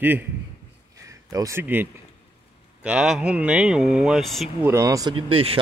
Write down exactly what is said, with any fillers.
Aqui é o seguinte, carro nenhum é segurança de deixar